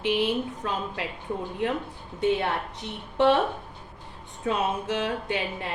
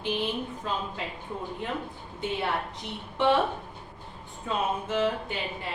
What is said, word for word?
obtained from petroleum. They are cheaper, stronger than